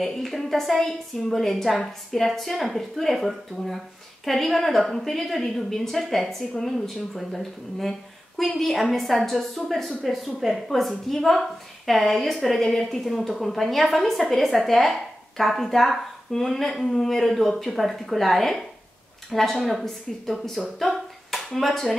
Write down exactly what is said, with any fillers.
Il trentasei simboleggia anche ispirazione, apertura e fortuna, che arrivano dopo un periodo di dubbi e incertezze come luce in fondo al tunnel. Quindi è un messaggio super super super positivo, eh, io spero di averti tenuto compagnia. Fammi sapere se a te capita un numero doppio particolare, lasciamelo qui scritto qui sotto. Un bacione.